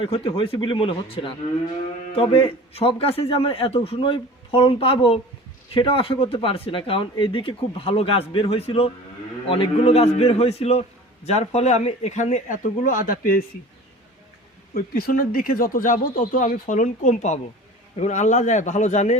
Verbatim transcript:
ক্ষতি হয়েছে বলে মনে হচ্ছে না। তবে সব গাছে যে আমরা এত সময় ফলন পাবো সেটাও আশা করতে পারছি না, কারণ এইদিকে খুব ভালো গাছ বের হয়েছিল, অনেকগুলো গাছ বের হয়েছিল, যার ফলে আমি এখানে এতগুলো আদা পেয়েছি। ওই পিছনের দিকে যত যাব তত আমি ফলন কম পাবো। এখন আল্লাহ যায় ভালো জানে।